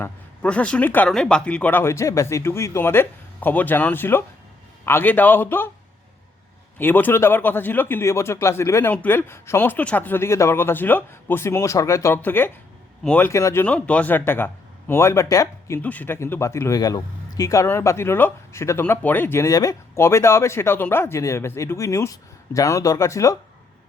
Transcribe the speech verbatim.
প্রশাসনিক কারণে বাতিল করা হয়েছে, ব্যাস এইটুকুই তোমাদের খবর জানানো ছিল। আগে দেওয়া হতো, এবছরে দেওয়ার কথা ছিল, কিন্তু এবছর ক্লাস ইলেভেন এবং টুয়েলভ সমস্ত ছাত্রছাত্রীকে দেওয়ার কথা ছিল পশ্চিমবঙ্গ সরকারের তরফ থেকে মোবাইল কেনার জন্য দশ হাজার টাকা মোবাইল বা ট্যাব, কিন্তু সেটা কিন্তু বাতিল হয়ে গেল। কী কারণে বাতিল হলো সেটা তোমরা পরে জেনে যাবে, কবে দেওয়া হবে সেটাও তোমরা জেনে যাবে। ব্যাস এটুকুই নিউজ জানানোর দরকার ছিল।